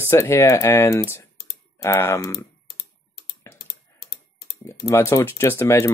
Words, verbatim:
sit here and um, I told you just imagine